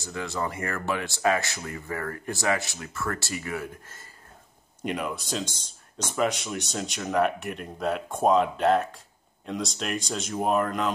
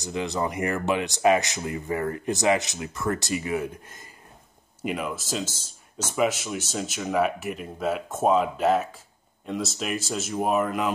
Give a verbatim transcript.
it is on here, but it's actually very, it's actually pretty good. You know, since, especially since you're not getting that quad D A C in the States as you are in um,